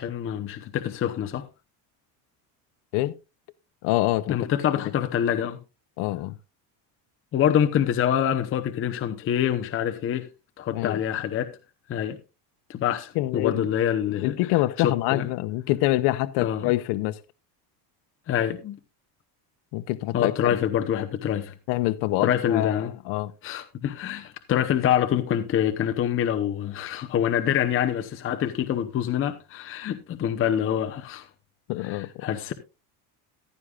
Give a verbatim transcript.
ما مش هتتاكل سخنة صح؟ ايه؟ اه اه لما بتاكل. تطلع بتحطها في التلاجة اه. اه اه. وبرضه ممكن تزوقها بقى من فوق بكريم شانتيه ومش عارف ايه، تحط ايوه. عليها حاجات. هاي تبقى أحسن. وبرضه ممكن اللي هي الكيكه مفتوحه الشوك. معاك بقى، ممكن تعمل بيها حتى اه. ترايفل مثلا. هاي. ممكن تحط اه ترايفل أكل- برضه بحب ترايفل. تعمل طبقات ترايفل ده. فيها اه. الترايفل ده على طول كنت كانت أمي لو هو نادرا يعني، بس ساعات الكيكة بتبوظ منها، فتقوم بقى اللي هو هرسة.